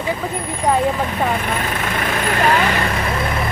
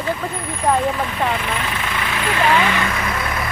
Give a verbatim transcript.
Bakit pag hindi kaya magsama? Diba?